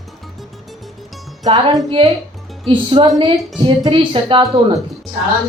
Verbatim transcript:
કારણ કે ઈશ્વરને છેતરી શકાતો નથી.